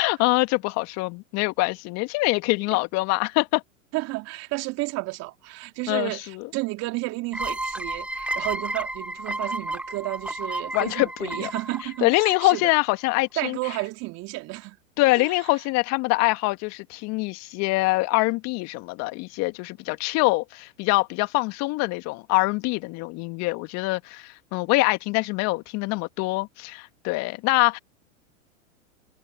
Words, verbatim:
啊，这不好说，没有关系，年轻人也可以听老歌嘛。但是非常的少，就嗯，是是，就你跟那些零零后一提，然后你就发你就会发现你们的歌单就是完非常的不一样。全不一样。对，零零后是的，现在好像爱听，代沟还是挺明显的。对，零零后现在他们的爱好就是听一些 R and B 什么的，一些就是比较 chill、比较比较放松的那种 R and B 的那种音乐。我觉得，嗯，我也爱听，但是没有听的那么多。对，那